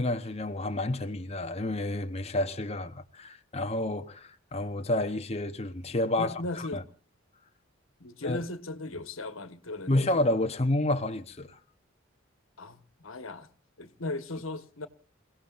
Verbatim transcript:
那段时间我还蛮沉迷的，因为没事来事干嘛，然后然后在一些这种贴吧那上看，那是你觉得是真的有效吗？你个人认为？有效的，我成功了好几次。啊，妈呀，那你说说那？